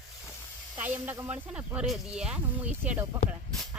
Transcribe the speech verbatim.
કાયમ ના કમણ છે ને ભરે દઈએ હું ઈ શેડો પકડા